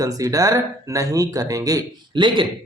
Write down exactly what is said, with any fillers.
Consider नहीं करेंगे। लेकिन